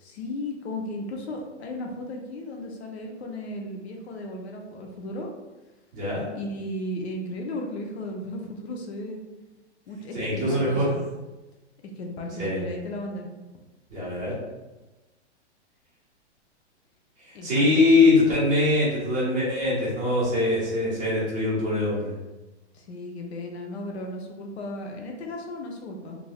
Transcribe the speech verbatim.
Sí, como que incluso hay una foto aquí donde sale él con el viejo de Volver a Fu- al Futuro. ¿Ya? Y es increíble porque el viejo de Volver al Futuro se ve mucho. Es Sí, que el incluso parche, mejor. es que el parche, Sí, mira, ahí te la mandé. ya a ver. Increíble. Sí, totalmente, totalmente. No, se, se, se ha destruido el pobre hombre. Sí, qué pena, no, pero no es su culpa. En este caso no es su culpa.